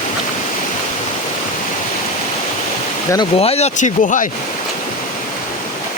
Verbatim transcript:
যেন গুহায় যাচ্ছি, গুহায়।